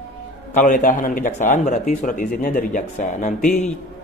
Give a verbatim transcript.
Kalau di tahanan kejaksaan berarti surat izinnya dari jaksa. Nanti